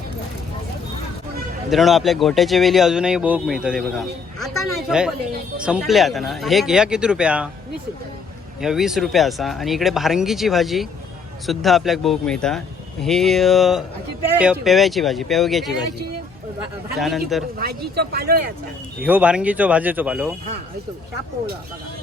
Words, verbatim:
मित्रांनो आपल्या गोट्याच्या वेली अजूनही बोग मिळतात हे बघा. संपले आता ना. हे ह्या किती रुपया? ह्या वीस रुपया असा. आणि इकडे भारंगीची भाजी सुद्धा आपल्याक बोग मिळता. ही पेव्याची भाजी, पेवग्याची भाजी. त्यानंतर ह्यो भारंगीचो भाजेचो पालो.